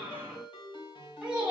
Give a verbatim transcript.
(no speech)